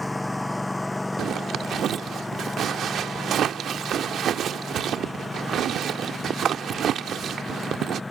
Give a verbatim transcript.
(no speech)